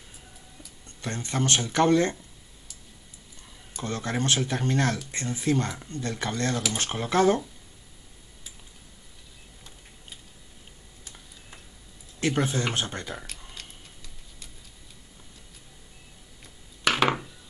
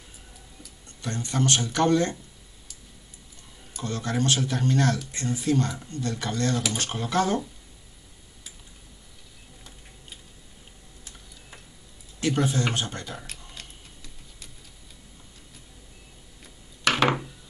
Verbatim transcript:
Trenzamos el cable, colocaremos el terminal encima del cableado que hemos colocado y procedemos a apretar.